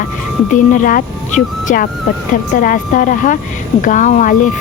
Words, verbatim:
दिन रात चुपचाप पत्थर तराशता रहा। गांव वाले